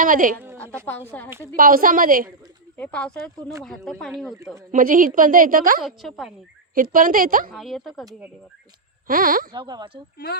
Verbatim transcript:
मध्ये आता पावसाळ्यात पावसामध्ये हे पावसाळ्यात पूर्ण वाहतं पाणी होतं. म्हणजे हितपर्यंत येतं का? स्वच्छ पाणी हितपर्यंत येतं. हा येतं कधी कधी वाटतं. हा जाऊ का वाचू.